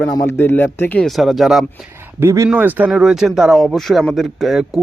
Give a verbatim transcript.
আমাদের ল্যাব থেকে। এছাড়া যারা বিভিন্ন স্থানে রয়েছেন তারা অবশ্যই আমাদের